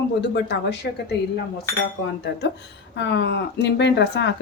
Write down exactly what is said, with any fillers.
ಹಾಕೊಬೋದು, but ಅವಶ್ಯಕತೆ ಇಲ್ಲ ಮೊಸರು ಹಾಕೋ ಅಂಥದ್ದು. ನಿಂಬೆಹಣ್ಣು ರಸ ಹಾಕಿ